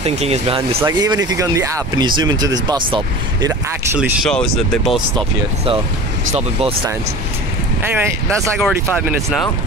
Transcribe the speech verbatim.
thinking is behind this. Like, even if you go on the app and you zoom into this bus stop, it actually shows that they both stop here. So stop at both stands. Anyway, that's like already five minutes now.